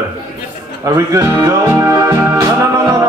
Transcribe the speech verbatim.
Are we good to go? No, no, no, no, no.